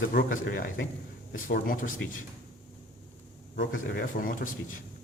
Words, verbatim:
The Broca's area, I think, is for motor speech. Broca's area for motor speech.